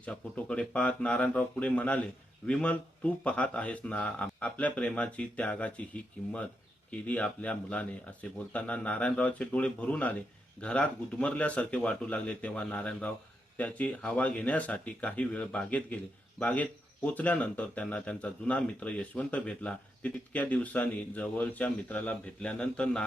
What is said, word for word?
तिच्या फोटोकडे पाहत नारायणराव पुढे म्हणाले, विमल, तू पाहत आहेस ना, आपल्या प्रेमाची त्यागाची ही किंमत केली आपल्या मुलाने. असे बोलताना नारायणरावचे डोळे भरून आले. घरात गुदमरल्यासारखे वाटू लागले. तेव्हा नारायणराव त्याची हवा घेण्यासाठी काही वेळ बागेत गेले. बागेत पोचल्यानंतर त्यांना त्यांचा जुना मित्र यशवंत भेटला. तितक्या दिवसांनी जवळच्या मित्राला भेटल्यानंतर